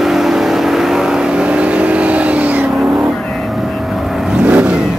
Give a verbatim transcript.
(no speech)